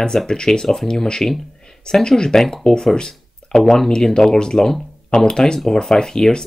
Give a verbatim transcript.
the purchase of a new machine, Saint George Bank offers a one million dollars loan amortized over five years